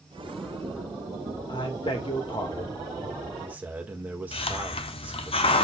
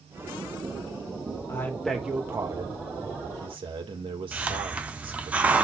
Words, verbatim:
"I beg your pardon," he said, and there was silence.